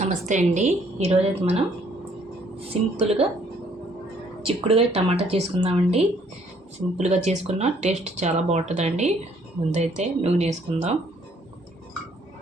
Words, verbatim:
నమస్తే అండి. ఈరోజు అయితే మనం సింపుల్గా చిక్కుడుగా టమాటా చేసుకుందామండి. సింపుల్గా చేసుకున్న టేస్ట్ చాలా బాగుంటుందండి. ముందైతే నూనె వేసుకుందాం.